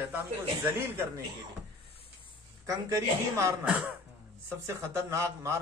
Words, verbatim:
शैतान को जलील करने के लिए कंकरी भी मारना सबसे खतरनाक मार